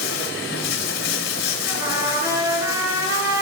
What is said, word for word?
(no speech)